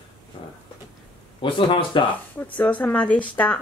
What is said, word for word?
ごちそうさまでした。ごちそうさまでした。